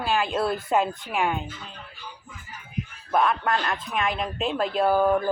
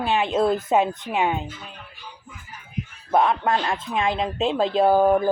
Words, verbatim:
ngày ơi sen ngày bọt ban ạt ngày năng tế mà giờ